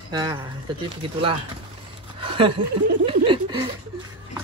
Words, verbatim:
Nah, jadi begitulah.